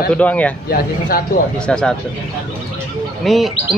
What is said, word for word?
Satu doang ya? Ya, sisa satu. Sisa satu. Ini